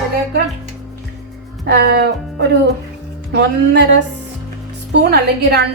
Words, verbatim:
അതിലേക്ക് ഒരു ഒന്നര സ്പൂൺ അല്ലെങ്കിൽ രണ്ട്